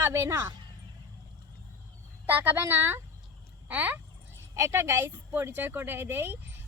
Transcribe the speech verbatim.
তাকাবে না তাকাবে না হ্যাঁ এটা গাইস পরিচয় করে দেই